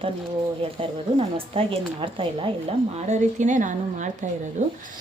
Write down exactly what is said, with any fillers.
ಅಂತ ನೀವು ಹೇಳ್ತಾ ಇರ್ಬೋದು. ನಾನು ಹೊಸ್ದಾಗಿ ಏನು ಮಾಡ್ತಾಯಿಲ್ಲ, ಎಲ್ಲ ಮಾಡೋ ರೀತಿಯೇ ನಾನು ಮಾಡ್ತಾಯಿರೋದು.